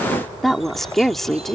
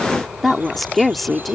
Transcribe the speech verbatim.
That will scarcely do.